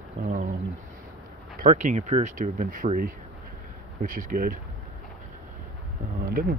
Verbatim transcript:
Um, parking appears to have been free, which is good. Uh, it doesn't